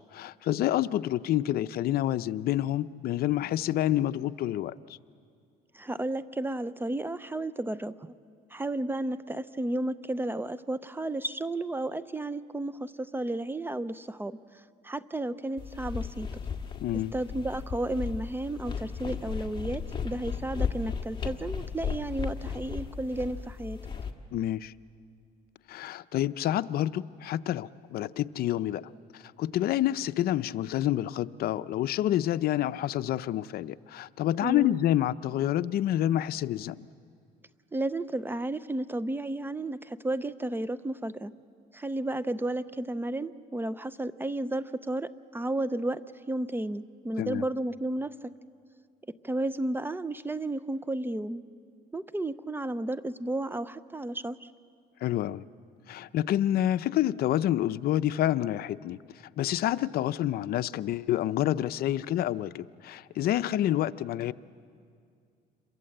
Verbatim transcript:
فإزاي أضبط روتين كده يخلّيني أوازن بينهم من غير ما أحس بقى إني مضغوط طول الوقت؟ هاقول لك كده على طريقة حاول تجربها، حاول بقى إنك تقسّم يومك كده لأوقات واضحة للشغل وأوقات يعني تكون مخصصة للعيلة أو للصحاب، حتى لو كانت ساعة بسيطة، إمم. استخدم بقى قوائم المهام أو ترتيب الأولويات ده هيساعدك إنك تلتزم وتلاقي يعني وقت حقيقي لكل جانب في حياتك. ماشي. طيب ساعات برضه حتى لو رتّبت يومي بقى، كنت بالاقي نفسي كده مش ملتزم بالخطة لو الشغل زاد يعني أو حصل ظرف مفاجئ. طب أتعامل إمم. إزاي مع التغيرات دي من غير ما أحس بالذنب؟ لازم تبقى عارف إن طبيعي يعني إنك هتواجه تغيرات مفاجئة، خلي بقى جدولك كده مرن ولو حصل أي ظرف طارئ عوض الوقت في يوم تاني من غير تمام. برضه ما تلوم نفسك. التوازن بقى مش لازم يكون كل يوم، ممكن يكون على مدار أسبوع أو حتى على شهر. حلو أوي. لكن آه، فكرة التوازن الأسبوعي دي فعلًا ريحتني، بس ساعات التواصل مع الناس كان بيبقى مجرد رسايل كده أو واجب. إزاي أخلّي الوقت مع العيلة